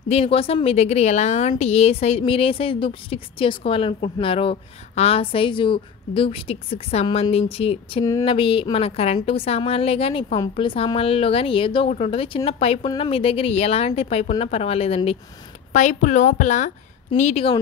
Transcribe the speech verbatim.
దీనికోసం మీ దగ్గర ఎలాంటి ఏ సైజ్ మీరు ఏ సైజు ధూప్ స్టిక్స్ చేసుకోవాలనుకుంటున్నారో ఆ సైజు ధూప్ స్టిక్స్కి సంబంధించి చిన్నవి మన కరెంటు సామాన్లే కానీ పంపుల సామాన్లలో కానీ ఏదో ఒకటి ఉంటుంది. చిన్న పైపు ఉన్న మీ దగ్గర ఎలాంటి పైపు ఉన్నా పర్వాలేదండి. పైపు లోపల నీట్గా